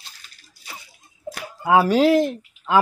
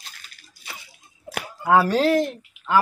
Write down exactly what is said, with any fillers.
আমি